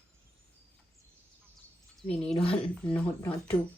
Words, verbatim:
We need one note not to